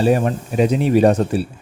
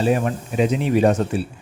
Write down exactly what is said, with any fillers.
മലയമൺ രജനി വിലാസത്തിൽ